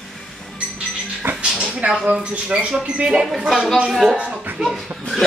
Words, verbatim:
Of je nou gewoon tussendoor een slokje binnen neemt of gewoon een slokje binnen.